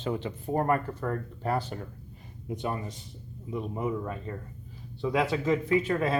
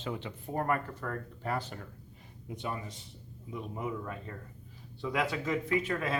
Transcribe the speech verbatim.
So it's a four microfarad capacitor that's on this little motor right here. So that's a good feature to have.